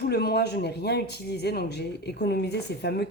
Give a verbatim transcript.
Tout le mois, je n'ai rien utilisé, donc j'ai économisé ces fameux